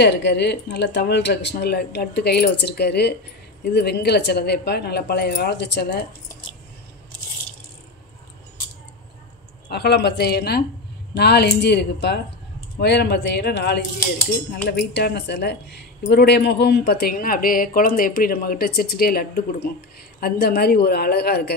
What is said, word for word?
இருக்காரு. நல்லா தவழ்கிற கிருஷ்ணர் லட்டு கையில் வச்சுருக்காரு. இது வெங்கல சிலை தான், இப்போ நல்ல பழைய காலத்து சிலை. அகலம் பார்த்தீங்கன்னா நாலு இஞ்சி இருக்குப்பா, உயரம் பார்த்தீங்கன்னா நாலு இஞ்சி இருக்குது. நல்ல வெயிட்டான சிலை. இவருடைய முகம் பார்த்தீங்கன்னா அப்படியே குழந்தை எப்படி நம்மக்கிட்ட சிரிச்சுட்டே லட்டு கொடுக்கும் அந்த மாதிரி ஒரு அழகாக இருக்கார்.